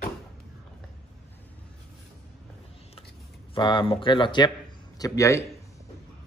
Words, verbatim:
và một cái loa chép chép giấy.